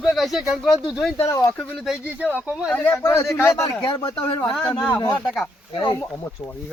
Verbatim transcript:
કશે કંકોડો તું જોઈને તારા આંખો પેલું થઈ જશે આંખોમાં એટલે પણ દેખાય તાર ઘેર બતાવ ફેર વાત કર ના સો ટકા ઓમો ચોરી